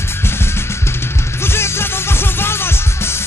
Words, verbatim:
(no speech)